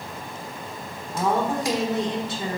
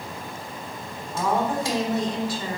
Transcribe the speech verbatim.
All the family in turn